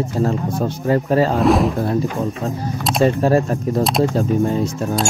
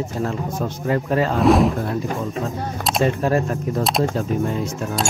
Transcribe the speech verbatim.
channel को subscribe करें और घंटी कॉल पर सेट करें ताकि दोस्तों जब भी मैं इस तरह